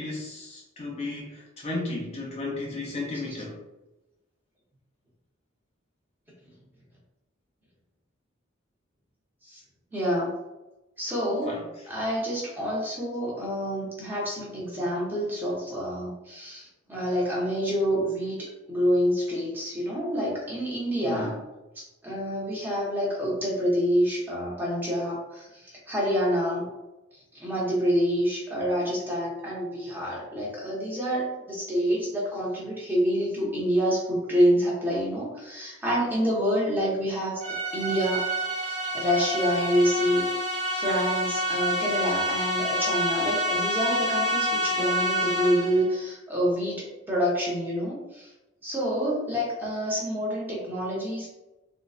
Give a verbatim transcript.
is to be twenty to twenty-three centimeter. Yeah. So Fine. I just also um, have some examples of uh, uh, like a major wheat growing states. You know, like in India, Mm. uh, we have like Uttar Pradesh, uh, Punjab, Haryana, Madhya Pradesh, uh, Rajasthan, and Bihar. Like uh, these are the states that contribute heavily to India's food grain supply. You know, and in the world, like we have India, Russia, U S A, France, uh, Canada, and uh, China. Like these are the countries which dominate the global uh, wheat production. You know, so like uh, some modern technologies